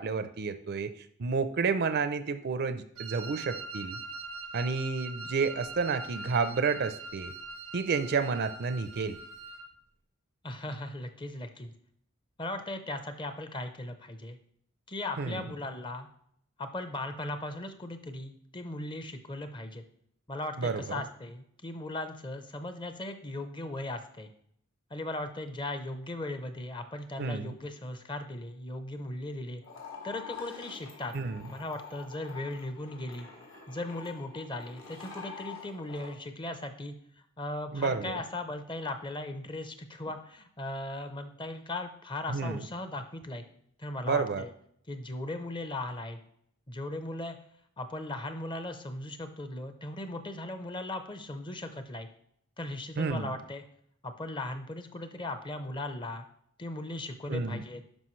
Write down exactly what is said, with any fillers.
आपल्यावरती येतोय. मोकळे मनाने ते पोरं ज जगू शकतील आणि जे असतं ना, की घाबरट असते, ती त्यांच्या मनातनं निघेल. नक्कीच, नक्कीच. मला वाटतंय त्यासाठी आपण काय केलं पाहिजे, की आपल्या हं. मुलांना आपण बालपणापासूनच कुठेतरी ते मूल्य शिकवलं पाहिजेत. मला वाटतंय कसं बरोबर. असतंय, की मुलांचं समजण्याचं एक योग्य वय असतंय आणि मला वाटतं ज्या योग्य वेळेमध्ये आपण त्यांना हं, योग्य संस्कार दिले, योग्य मूल्य दिले, तरच ते कुठेतरी शिकतात. हं. मला वाटतं जर वेळ निघून गेली, जर मुले मोठे झाले, तर ते कुठेतरी ते मूल्य शिकण्यासाठी अ, फार काय बरोबर. असा बोलता येईल आपल्याला इंटरेस्ट किंवा अ, म्हणता येईल का फार असा हं. उत्साह दाखवीत नाहीत. तर मला बरोबर. वाटतंय, की जेवढे मुले लहान आहेत, जेवढे मुलं आपण लहान मुलाला समजू शकतो लो, तेवढे मोठे झाल्यावर मुलाला आपण समजू शकत नाहीत. तर निश्चितच मला हं, वाटतंय, आपण लहानपणीच कुठेतरी आपल्या मुलांना ते मूल्य शिकवले हं. पाहिजेत.